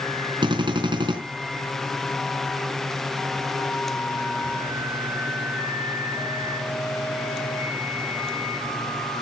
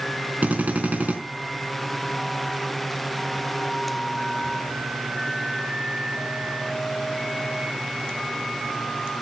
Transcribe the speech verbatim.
(no speech)